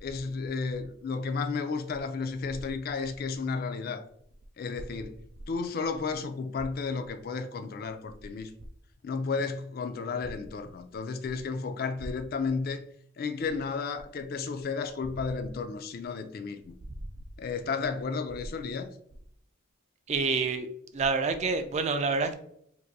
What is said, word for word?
Es, eh, lo que más me gusta de la filosofía estoica es que es una realidad. Es decir, tú solo puedes ocuparte de lo que puedes controlar por ti mismo. No puedes controlar el entorno. Entonces tienes que enfocarte directamente en que nada que te suceda es culpa del entorno, sino de ti mismo. Eh, ¿Estás de acuerdo con eso, Elías? Y la verdad que, bueno, la verdad